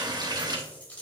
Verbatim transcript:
(no speech)